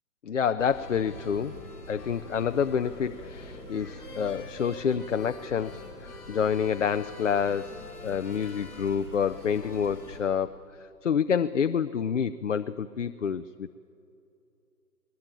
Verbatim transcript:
Yeah, that's very true. I think another benefit is uh, social connections, joining a dance class, a music group, or painting workshop. So we can able to meet multiple peoples with